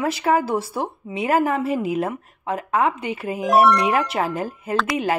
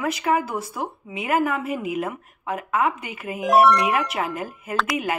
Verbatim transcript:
नमस्कार दोस्तों, मेरा नाम है नीलम और आप देख रहे हैं मेरा चैनल हेल्दी लाइफ।